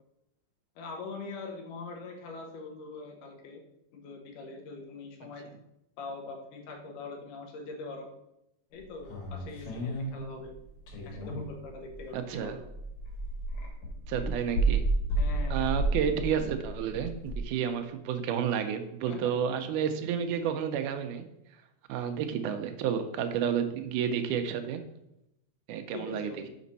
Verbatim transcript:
আবাহনী আর মোহামেডানের খেলা আছে বন্ধু আহ, কালকে, কিন্তু বিকালে যদি তুমি সময় আচ্ছা। পাও বা ফ্রি থাকো তাহলে তুমি আমার সাথে যেতে পারো। এই তো हाँ পাশেই सही है। সিনিয়রলি খেলা হবে, ठीक है। একসাথে ফুটবল খেলাটা দেখতে গেলাম, কি আচ্ছা বলো? আচ্ছা, তাই নাকি? হ্যাঁ। ওকে, ঠিক আছে তাহলে। দেখি আমার ফুটবল কেমন লাগে। ফুটবল তো আসলে স্টেডিয়ামে গিয়ে কখনো দেখা হয় নাই। আহ দেখি তাহলে, চলো কালকে তাহলে গিয়ে দেখি একসাথে। এ, ঠিক কেমন আছে লাগে বন্ধু। দেখি।